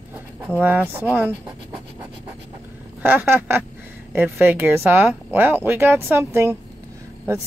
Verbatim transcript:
Last one. It figures, huh? Well, we got something. Let's